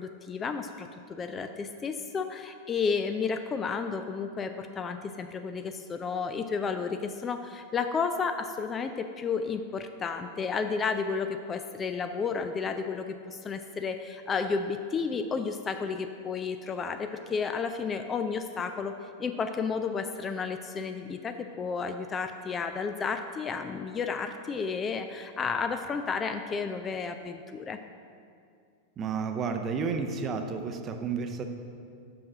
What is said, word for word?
Produttiva, ma soprattutto per te stesso e mi raccomando comunque porta avanti sempre quelli che sono i tuoi valori, che sono la cosa assolutamente più importante, al di là di quello che può essere il lavoro, al di là di quello che possono essere, uhm, gli obiettivi o gli ostacoli che puoi trovare, perché alla fine ogni ostacolo in qualche modo può essere una lezione di vita che può aiutarti ad alzarti, a migliorarti e a ad affrontare anche nuove avventure. Ma guarda, io ho iniziato questa conversa